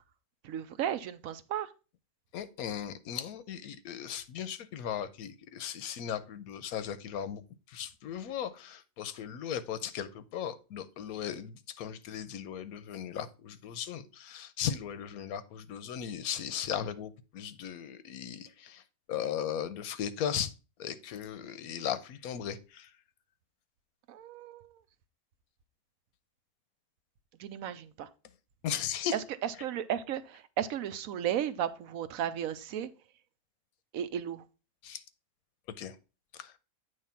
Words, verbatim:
Plus vrai, je ne pense pas. Hum, hum, non, il- il- euh, bien sûr qu'il va, qu'il- si- s'il n'y a plus d'eau, ça veut dire qu'il va beaucoup plus pleuvoir, parce que l'eau est partie quelque part. Donc, l'eau est, comme je te l'ai dit, l'eau est devenue la couche d'ozone. Si l'eau est devenue la couche d'ozone, il- c'est c'est avec beaucoup plus de, il- euh, de fréquence et que et la pluie tomberait. Je n'imagine pas. Est-ce que, est-ce que le, est-ce que, est-ce que le soleil va pouvoir traverser et, et l'eau? Ok.